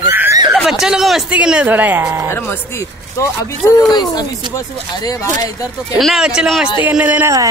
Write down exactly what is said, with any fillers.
बच्चों को मस्ती करने थोड़ा यार। अरे मस्ती तो अभी चलो गाइस, अभी सुबह सुबह। अरे भाई इधर तो क्या ना, बच्चों को मस्ती करने देना भाई।